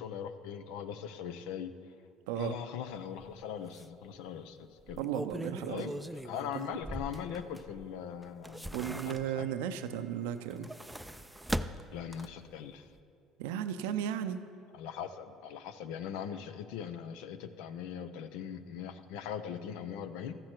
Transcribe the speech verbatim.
الشغل هيروح فين، اقعد بس اشرب الشاي. لا لا اه خلاص انا اقول خلاص انا ولا استاذ، خلاص انا ولا استاذ كده. الله الله يا opening حلاوتك. وclosing انا ايوه عمال كان عمال ياكل في ال والنعاش هتعمل لها كام؟ لا انا مش هتكلف. يعني كام يعني؟ على حسب على حسب يعني انا عامل شقتي، انا شقتي بتاع مية وتلاتين مية مية حاجه و30 او مية واربعين.